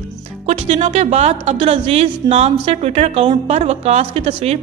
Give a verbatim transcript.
कुछ दिनों के बाद अब्दुल अजीज नाम से ट्विटर अकाउंट पर वक्कास की तस्वीर